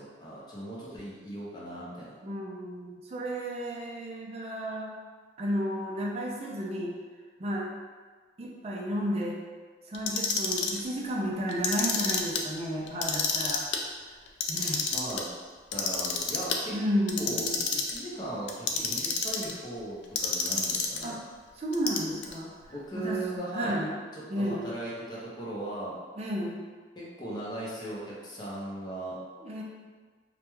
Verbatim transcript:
あ、ちょっともうちょっとい言おうかな、みたいな。うん、それが、あの、長居せずに、まあ、一杯飲んでさんじゅっぷん、いちじかんもいたら長いんじゃないですかね、パーだったら。ね。まあ、だから、いや、結う構、ん。いちじかんは結構短い方とかじゃないんですかね。あ、そうなんですか。僕が、私、はい、はい。ちょっとえ働いてたところは、え、ええ、結構長居するお客さんがええ